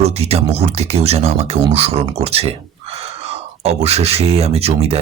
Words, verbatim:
প্রতিটা মুহূর্তে কেউ যেন আমাকে অনুসরণ করছে। অবশেষে আমি জমিদার